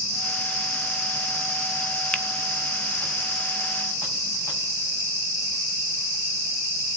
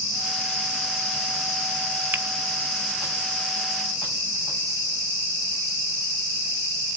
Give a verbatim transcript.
(no speech)